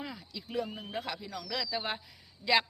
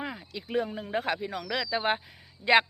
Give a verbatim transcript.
อีกเรื่องหนึ่งเด้อค่ะพี่น้องเด้อแต่ว่าอยาก